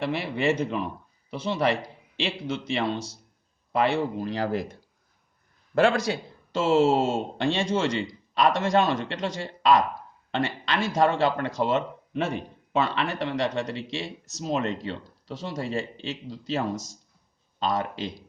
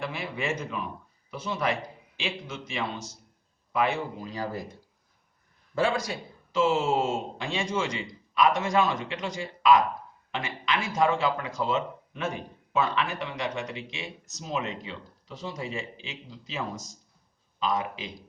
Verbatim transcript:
તમે વેધ ગણો તો શું થાય એક દૂતીયાંશ પાયો ગુણ્યા વેધ બરાબર છે। તો અહીંયા જુઓ જોઈએ આ તમે જાણો છો કેટલો છે આર અને આની ધારો કે આપણને ખબર નથી પણ આને તમે દાખલા તરીકે સ્મોલ એ કયો તો શું થઈ જાય એક દૂતીયાંશ આર એ